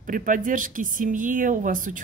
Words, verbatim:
При поддержке семьи у вас очень